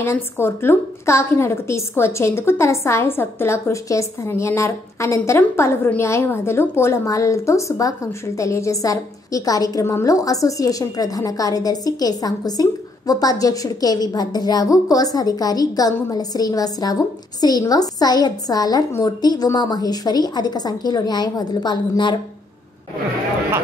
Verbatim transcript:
Finance కోర్టులు కాకినాడకు తీసుకువచ్చేందుకు తన సాయశక్తులా కృషి చేస్తానని అన్నారు. అనంతరం పలువురు న్యాయవాదులు పూలమాలలతో శుభాకాంక్షలు తెలియజేశారు. ఈ కార్యక్రమంలో అసోసియేషన్ ప్రధాన కార్యదర్శి కె సంకుసింగ్, ఉపాధ్యక్షుడు కెవి భద్రరావు, కోశాధికారి గంగుమల శ్రీనివాసరావు, శ్రీనివాస్, సయ్యద్ సాలర్, మూర్తి, ఉమామహేశ్వరి అధిక సంఖ్యలో న్యాయవాదులు పాల్గొన్నారు.